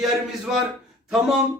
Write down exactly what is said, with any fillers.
yerimiz var. Tamam,